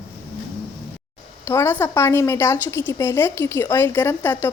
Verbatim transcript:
थोड़ा सा पानी मैं डाल चुकी थी पहले, क्योंकि ऑयल गर्म था तो